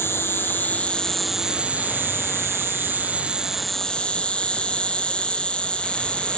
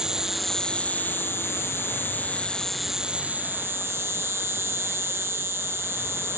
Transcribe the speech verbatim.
(no speech)